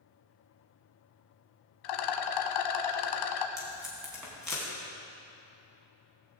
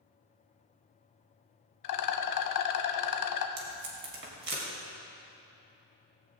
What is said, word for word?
(no speech)